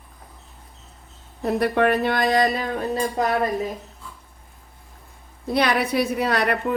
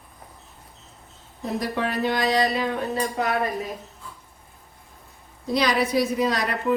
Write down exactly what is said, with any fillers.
എന്ത് കുഴഞ്ഞു പോയാലും പിന്നെ പാടല്ലേ. ഇനി അരച്ച് വെച്ചിരിക്കുന്ന അരപ്പ്